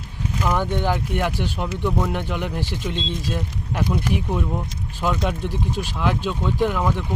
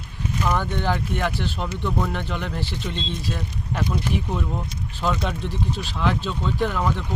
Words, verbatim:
আমাদের আর কি আছে, সবই তো বন্যার জলে ভেসে চলে গিয়েছে। এখন কি করব? সরকার যদি কিছু সাহায্য করতেন আমাদের